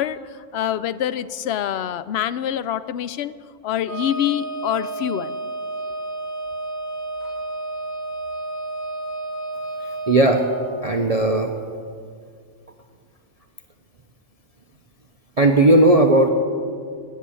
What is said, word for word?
uh, whether it's uh, manual or automation, or E V or fuel. Yeah, and uh, and do you know about